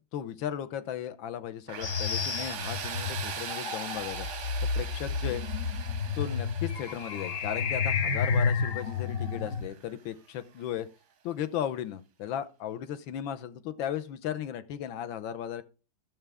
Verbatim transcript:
तो विचार डोक्यात आहे आला पाहिजे सगळ्यात पहिले, की नाही हा सिनेमा तर थिएटरमध्ये जाऊन बघायचा. तर प्रेक्षक जो आहे, तो नक्कीच थिएटरमध्ये जाईल. कारण की आता एक हजार बाराशे रुपयाची जरी तिकीट असले, तरी प्रेक्षक जो आहे, तो घेतो आवडीनं. त्याला आवडीचा सिनेमा असेल, तर तो त्यावेळेस विचार नाही करणार, ठीक आहे ना, आज हजार बाजार